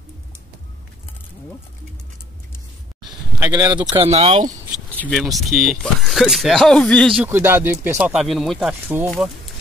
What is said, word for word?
Aí galera do canal, tivemos que encerrar o vídeo. Cuidado aí, o pessoal tá vindo muita chuva.